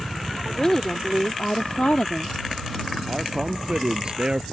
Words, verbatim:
I really don't believe I'd have thought of it. Our fun footage, they are